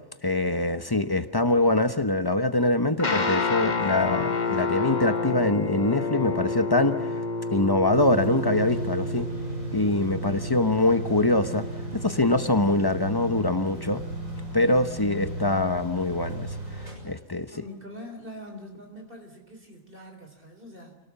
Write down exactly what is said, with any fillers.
Eh, sí, está muy buena esa, la, la voy a tener en mente porque yo la, la que vi interactiva en, en Netflix me pareció tan innovadora, nunca había visto algo así y me pareció muy curiosa. Eso sí, no son muy largas, no duran mucho, pero sí está muy bueno eso. Este, sí. Sin Incrólala Anderson me parece que sí es larga, ¿sabes? O sea,